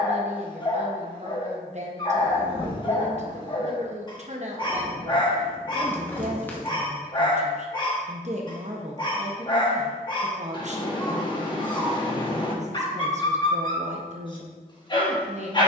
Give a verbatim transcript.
money and your family partner banded together together to deliver it would turn out that way. I did definitely admire the pictures, and Dick marveled like we all had to watch the car come by. Liza's face was pearl white through and through.